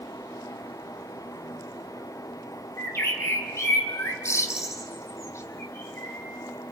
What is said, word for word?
(no speech)